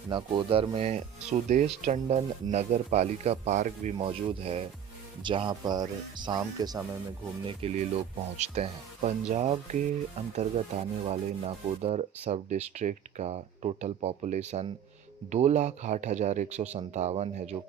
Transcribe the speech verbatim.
नकोदर में सुदेश टंडन नगर पालिका पार्क भी मौजूद है, जहां पर शाम के समय में घूमने के लिए लोग पहुंचते हैं। पंजाब के अंतर्गत आने वाले नकोदर सब डिस्ट्रिक्ट का टोटल पॉपुलेशन दो लाख आठ हजार एक सौ संतावन है, जो